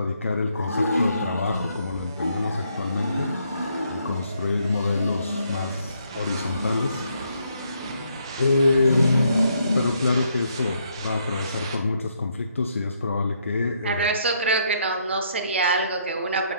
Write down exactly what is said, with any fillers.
erradicar el concepto de trabajo como lo entendemos actualmente y construir modelos más horizontales. Eh, pero claro que eso va a atravesar por muchos conflictos y es probable que... Eh, claro, eso creo que no, no sería algo que una persona